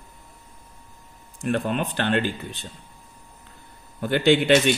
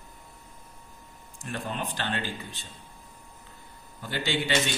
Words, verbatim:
in the form of standard equation. Okay, take it as equation.